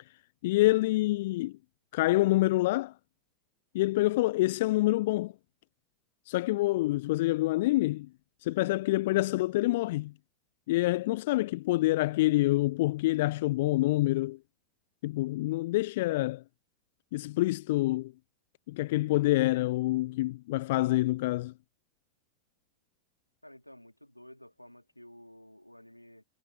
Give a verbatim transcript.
E ele caiu um número lá e ele pegou e falou: esse é um número bom. Só que vo- se você já viu o anime, você percebe que depois dessa luta ele morre. E a gente não sabe que poder era aquele, o porquê ele achou bom o número. Tipo, não deixa explícito o que aquele poder era, ou o que vai fazer no caso. Cara, então é muito doido a forma que o, o anime